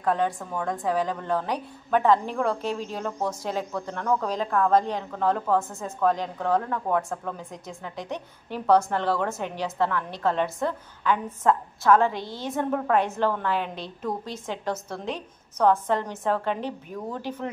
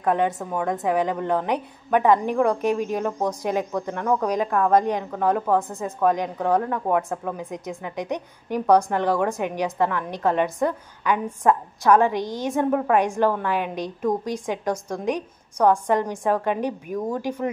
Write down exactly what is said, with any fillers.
Colours models అవైలబుల్లో ఉన్నాయి. But అన్నీ కూడా ఒకే వీడియోలో పోస్ట్ చేయలేకపోతున్నాను. ఒకవేళ కావాలి అనుకున్న వాళ్ళు, ప్రాసెస్ చేసుకోవాలి అనుకున్న వాళ్ళు నాకు వాట్సాప్లో మెసేజ్ చేసినట్టయితే నేను పర్సనల్గా కూడా సెండ్ చేస్తాను అన్ని కలర్స్. అండ్ చాలా రీజనబుల్ ప్రైస్లో ఉన్నాయండి. టూ పీస్ సెట్ వస్తుంది. సో అస్సలు మిస్ అవ్వకండి. బ్యూటిఫుల్